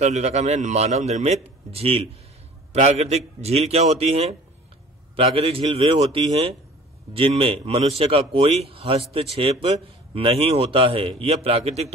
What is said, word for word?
तब लिख रखा मैंने मानव निर्मित झील। प्राकृतिक झील क्या होती हैं? प्राकृतिक झील वे होती हैं जिनमें मनुष्य का कोई हस्तक्षेप नहीं होता है। यह प्राकृतिक